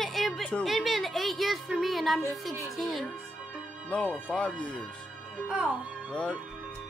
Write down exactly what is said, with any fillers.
It, Two. It's been eight years for me, and I'm sixteen. No, five years. Oh. Right?